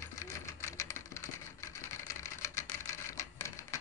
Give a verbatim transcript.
(no speech)